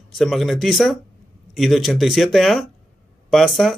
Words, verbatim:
se magnetiza y de ochenta y siete A pasa